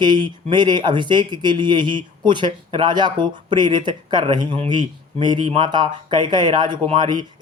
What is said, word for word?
कि मेरे अभिषेक के लिए ही कुछ राजा को प्रेरित कर रही होंगी। मेरी माता कैकेयी राजकुमारी